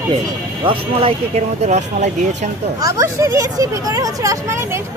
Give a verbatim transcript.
রসমালাই কেকের মধ্যে রসমালাই দিয়েছেন তো? অবশ্যই দিয়েছি, ভিতরে হচ্ছে রসমালাই মেল্ট